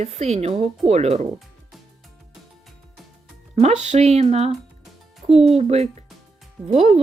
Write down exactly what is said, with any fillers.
синього кольору? Машина, кубик, волосся.